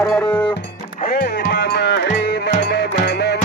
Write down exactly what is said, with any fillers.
Hare Mama, Hare Mama, Mama.